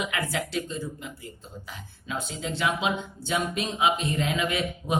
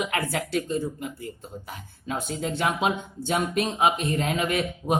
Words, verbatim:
Adjective के रूप में प्रयुक्त होता है। Now see the example, jumping up he ran away, वह